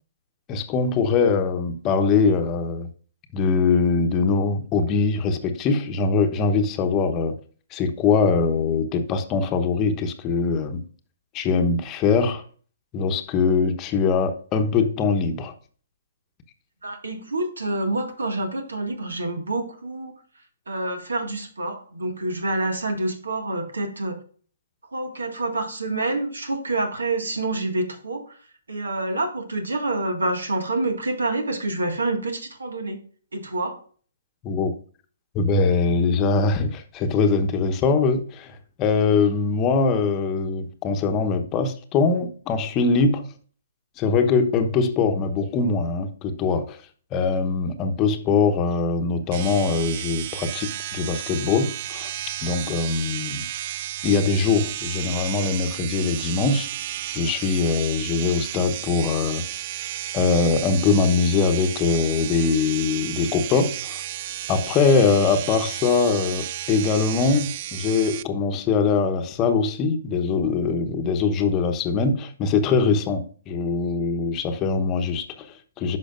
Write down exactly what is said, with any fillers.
Est-ce qu'on pourrait euh, parler euh, de, de nos hobbies respectifs? J'ai envie, j'ai envie de savoir, euh, c'est quoi euh, tes passe-temps favoris? Qu'est-ce que euh, tu aimes faire lorsque tu as un peu de temps libre? Ben, écoute, euh, moi quand j'ai un peu de temps libre, j'aime beaucoup euh, faire du sport. Donc euh, je vais à la salle de sport euh, peut-être euh, trois ou quatre fois par semaine. Je trouve que après, sinon j'y vais trop. Et euh, là, pour te dire, euh, ben, je suis en train de me préparer parce que je vais faire une petite randonnée. Et toi? Wow. Ben, déjà, c'est très intéressant, hein. Euh, moi, euh, concernant mes passe-temps, quand je suis libre, c'est vrai que un peu sport, mais beaucoup moins hein, que toi. Euh, un peu sport, euh, notamment, euh, je pratique du basketball. Donc, euh, il y a des jours, généralement les mercredis et les dimanches, je suis, euh, je vais au stade pour euh, euh, un peu m'amuser avec euh, des, des copains. Après, euh, à part ça, euh, également, j'ai commencé à aller à la salle aussi des, au- euh, des autres jours de la semaine, mais c'est très récent. Je, ça fait un mois juste que j'ai